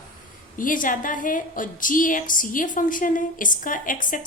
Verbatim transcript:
ये ज्यादा है, और जी एक्स ये फंक्शन है, इसका एक्स